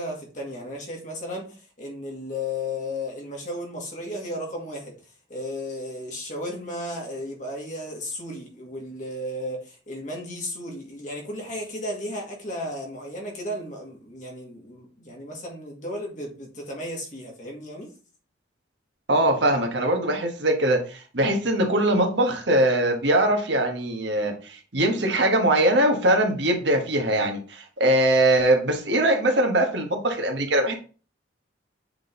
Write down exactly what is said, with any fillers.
في التانية. يعني انا شايف مثلا ان المشاوي المصرية هي رقم واحد، الشاورما يبقى هي سوري، والمندي سوري، يعني كل حاجة كده ليها أكلة معينة كده، يعني يعني مثلا الدول بتتميز فيها، فاهمني يعني؟ اه فاهمك، انا برضو بحس زي كده. بحس ان كل مطبخ آه، بيعرف يعني آه، يمسك حاجة معينة وفعلا بيبدع فيها يعني. آه، بس ايه رأيك مثلا بقى في المطبخ الامريكي؟ انا بحب